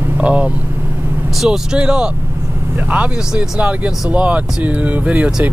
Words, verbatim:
Um, so straight up, obviously it's not against the law to videotape